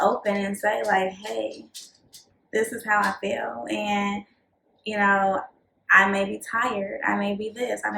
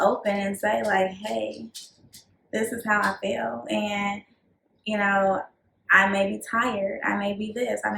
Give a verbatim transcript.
open and say like, hey, this is how I feel, and you know, I may be tired, I may be this, I may